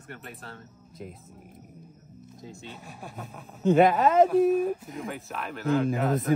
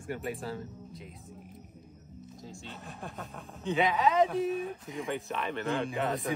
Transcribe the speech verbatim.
Who's gonna play Simon? J C. J C? Yeah, dude. He's gonna play Simon. Oh, God.